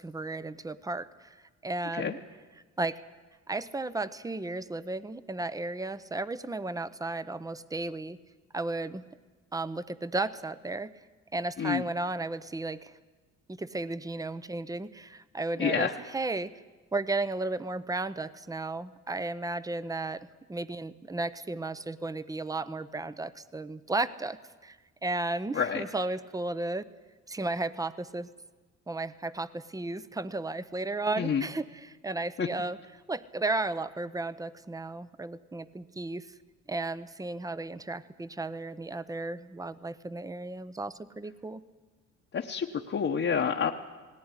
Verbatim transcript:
converted into a park. And Okay. like I spent about two years living in that area. So every time I went outside almost daily, I would um, look at the ducks out there. And as time Mm. went on, I would see like you could say the genome changing. I would notice, Yeah. hey, we're getting a little bit more brown ducks now. I imagine that maybe in the next few months there's going to be a lot more brown ducks than black ducks. And Right. it's always cool to see my hypothesis, well, my hypotheses come to life later on. Mhm. And I see, oh, look, there are a lot more brown ducks now, or looking at the geese and seeing how they interact with each other and the other wildlife in the area was also pretty cool. That's super cool. Yeah.